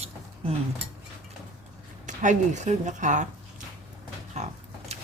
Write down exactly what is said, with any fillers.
อืมให้ดีขึ้นนะคะค่ะ